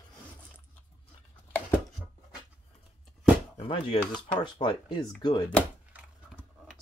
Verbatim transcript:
And mind you guys, this power supply is good.